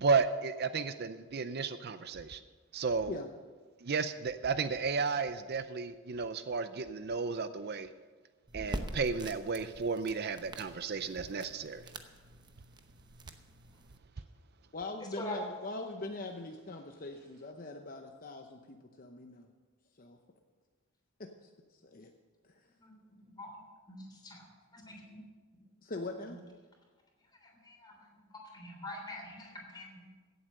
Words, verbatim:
but it, I think it's the the initial conversation. So yeah. yes, the, I think the A I is definitely, you know, as far as getting the no's out the way and paving that way for me to have that conversation that's necessary. While we've been having, while we've been having these conversations, I've had about a thousand people tell me no. So say it. Say what now?